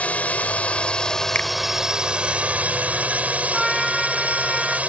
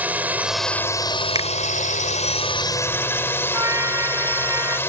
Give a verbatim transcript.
(no speech)